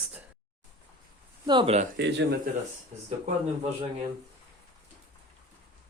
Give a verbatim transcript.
Dobra, jedziemy teraz z dokładnym ważeniem.